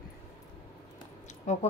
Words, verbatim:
ఒక్కొక్క